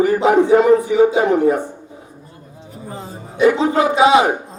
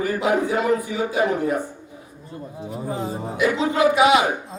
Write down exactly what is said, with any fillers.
পানি যেমন ছিল তেমনই আছে। এই কুদরত কার?